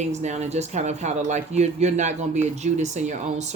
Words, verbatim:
things down and just kind of how to like you're you're not going to be a Judas in your own